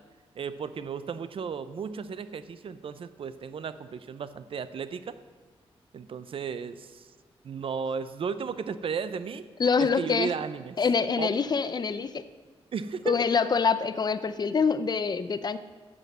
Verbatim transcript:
eh, porque me gusta mucho, mucho hacer ejercicio, entonces pues tengo una complexión bastante atlética. Entonces, no, es lo último que te esperarías de mí, Los, es los que yo que mira animes. en el, en el Oh, I G, en el I G, con el, con la, con el perfil de, de, de tan